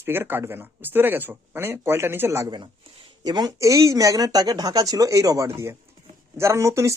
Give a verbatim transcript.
Speaker কাটবে না, বুঝতে পেরে গেছো, মানে কয়েলটা নিচে লাগবে না। এবং এই ম্যাগনেটটাকে ঢাকা ছিল এই রবার দিয়ে। যারা নতুন